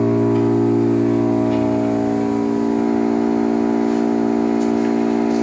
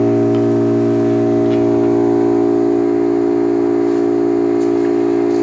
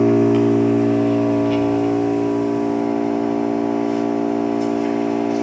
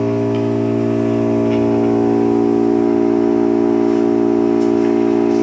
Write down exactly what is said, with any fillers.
(no speech)